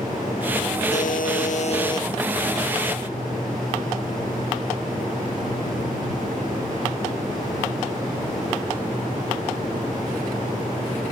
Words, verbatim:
(no speech)